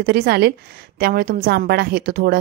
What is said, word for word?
तरी चालेल. त्यामुळे तुमचा आंबाडा आहे तो थोडा